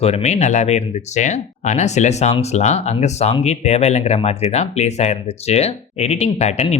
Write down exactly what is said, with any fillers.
தோறுமே நல்லாவே இருந்துச்சு. ஆனால் சில சாங்ஸ்லாம் அங்கே சாங்கே தேவையில்லைங்கிற மாதிரி தான் பிளேஸ் ஆயிருந்துச்சு. Editing pattern